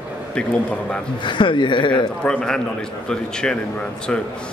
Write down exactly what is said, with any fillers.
Big lump of a man. yeah, yeah. I broke my hand on his bloody chin in round two.